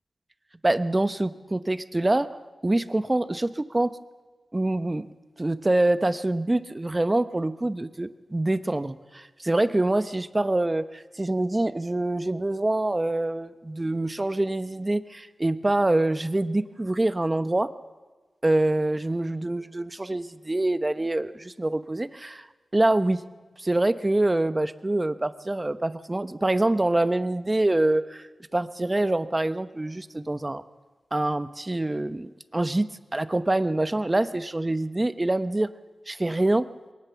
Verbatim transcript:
Bah, dans ce contexte-là, oui, je comprends. Surtout quand, mmh, te tu as tu as ce but vraiment pour le coup de te détendre. C'est vrai que moi si je pars, heu, si je me dis: «Je j'ai besoin, heu, de me changer les idées et pas, heu, je vais découvrir un endroit, heu, je me je de me de me changer les idées et d'aller, heu, juste me reposer», là oui. C'est vrai que, heu, bah, je peux, heu, partir, heu, pas forcément par exemple dans la même idée, heu, je partirais genre par exemple, heu, juste dans un un petit, heu, un gîte à la campagne ou machin. Là, c'est changer les idées et là me dire: «Je fais rien».